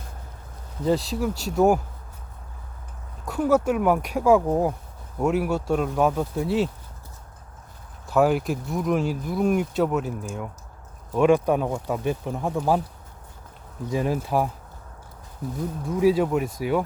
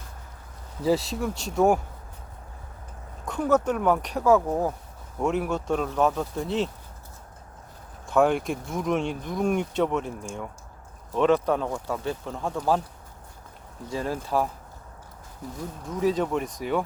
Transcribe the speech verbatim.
이제 시금치도 큰 것들만 캐가고 어린 것들을 놔뒀더니 다 이렇게 누run이 누룩잎 져버렸네요. 얼었다 녹았다 몇 번 하더만 이제는 다 누, 누래져 버렸어요.